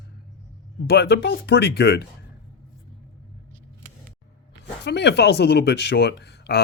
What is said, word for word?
but they're both pretty good. For me, it falls a little bit short.